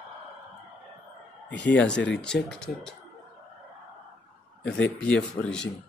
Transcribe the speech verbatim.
He has rejected the P F regime.